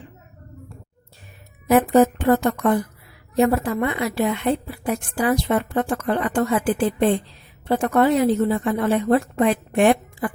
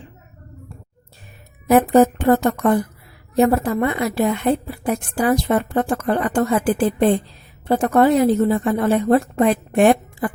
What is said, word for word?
Network Protocol. Yang pertama ada Hypertext Transfer Protocol atau H T T P, protokol yang digunakan oleh World Wide Web